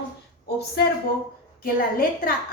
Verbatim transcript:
observo que la letra